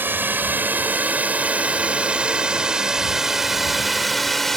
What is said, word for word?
(no speech)